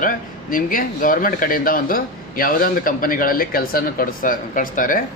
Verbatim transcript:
ನಿಮಗೆ ಗೌರ್ಮೆಂಟ್ ಕಡೆಯಿಂದ ಒಂದು ಯಾವುದೇ ಒಂದು ಕಂಪನಿಗಳಲ್ಲಿ ಕೆಲಸನ ಕೊಡಿಸ್ತಾ ಕೊಡಿಸ್ತಾರೆ